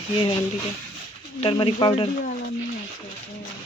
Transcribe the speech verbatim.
ये हल्दी का टर्मरिक पाउडर